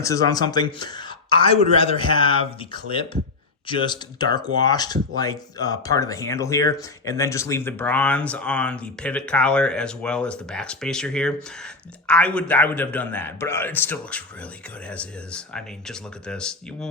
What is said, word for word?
on something. I would rather have the clip just dark washed, like uh, part of the handle here, and then just leave the bronze on the pivot collar as well as the backspacer here. I would I would have done that, but uh, it still looks really good as is. I mean, just look at this. You